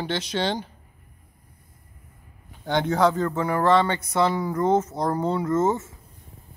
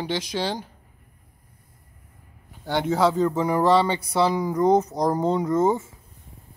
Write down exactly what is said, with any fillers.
condition, and you have your panoramic sun roof or moon roof.